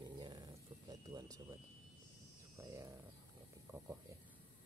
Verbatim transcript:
ininya bebatuan sobat supaya lebih kokoh ya.